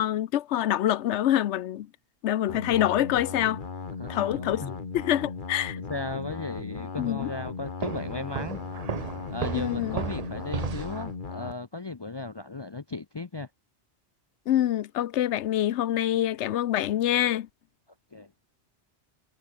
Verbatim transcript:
Ờ, chút, ơ, động lực để mà mình để mình phải thay đổi coi sao, À há, thử thử s hông sao có gì, có hông Ừm. sao, có chúc bạn may mắn. Ờ, giờ mình có Ừm. việc phải đi xíu á, ờ, có gì bữa nào rảnh lại nói chuyện tiếp nha. Ừm, ô kê bạn nè, hôm nay, a, cảm ơn bạn nha. Ô kê.